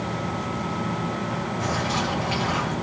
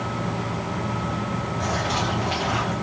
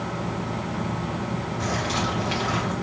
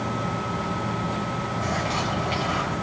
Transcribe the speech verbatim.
(no speech)